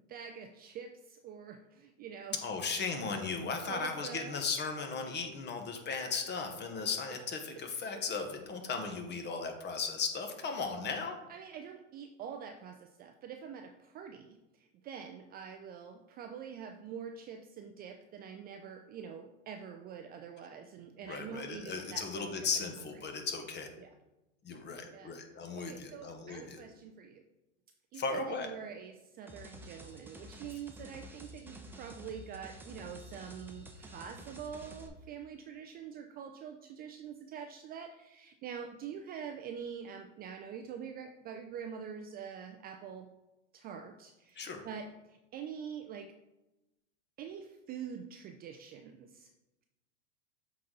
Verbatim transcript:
bag of chips or, you know. Oh, shame on you. I thought I was getting a sermon on eating all this bad stuff and the scientific effects of it. Don't tell me you eat all that processed stuff. Come on now. I mean, I don't eat all that processed stuff, but if I'm at a party, then I will probably have more chips and dip than I never, you know, ever would otherwise, and and I Right, right. won't It, even uh, it's a that little full bit if I'm sinful, hungry. but it's okay. Yeah, You're right, yeah. right. I'm with Okay, you. so I'm I have a with you. question for you. You Far said that you away. are a Southern gentleman, which means that I think that you've probably got, you know, some possible family traditions or cultural traditions attached to that. Now, do you have any? Um, now, I know you told me gra- about your grandmother's uh, apple tart, Sure. but any like any food traditions